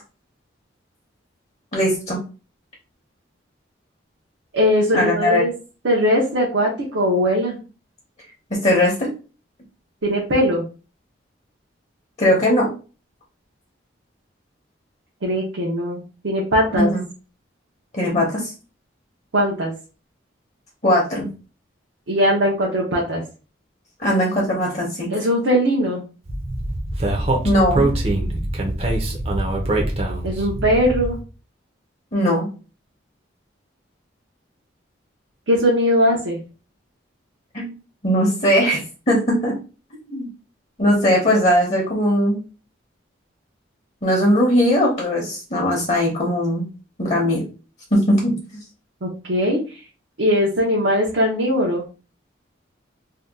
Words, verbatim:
Listo, Eh, ¿su animal háganme es terrestre, acuático o vuela? ¿Es terrestre? ¿Tiene pelo? Creo que no. Cree que no. ¿Tiene Ujú. patas? ¿Tiene patas? ¿Cuántas? Cuatro. Y anda en cuatro patas. Anda en cuatro patas, sí. ¿Es un felino? Their hot No. protein can pace on our ¿Es breakdowns. un perro? No. ¿Qué sonido hace? No sé. No sé, pues debe ser como un... No es un rugido, pero es nada más ahí como un bramido. Ok. ¿Y este animal es carnívoro?